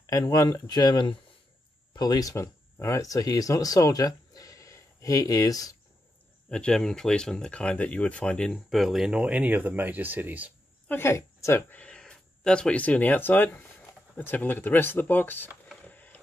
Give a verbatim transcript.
and one German policeman. All right, so he is not a soldier. He is a German policeman, the kind that you would find in Berlin or any of the major cities. Okay, so that's what you see on the outside. Let's have a look at the rest of the box.